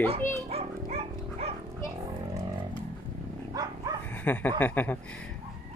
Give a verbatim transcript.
Okay. Yes.